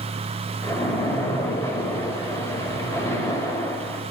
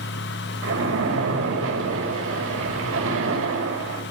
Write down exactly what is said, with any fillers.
(no speech)